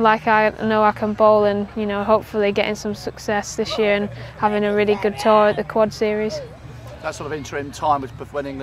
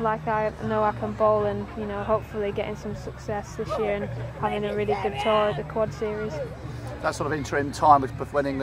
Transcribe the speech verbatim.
Like I know I can bowl and, you know, hopefully getting some success this year and having a really good tour at the Quad Series. That sort of interim time with winning